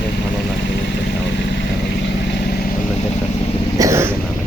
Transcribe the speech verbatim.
ভালো লাগবে, স্বাভাবিক, কারণ অন্যদের কাছে কিন্তু লাগে না।